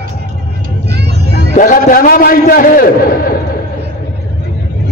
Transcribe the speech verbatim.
त्याला त्यांना माहिती आहे